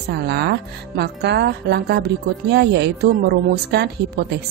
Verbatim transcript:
salah, maka langkah berikutnya yaitu merumuskan hipotesis.